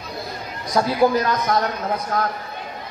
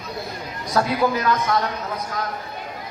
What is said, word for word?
सभी को मेरा सादर नमस्कार।